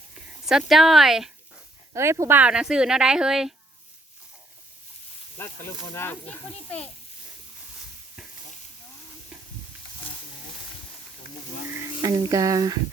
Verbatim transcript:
สดจอยเฮ้ยผู้บ่าวนะสื่อแนวใดเฮ้ยรักกันลูกคนน้าอันก็